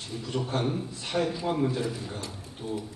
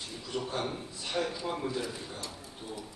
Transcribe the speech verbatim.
지금 부족한 사회 통합 문제라든가 또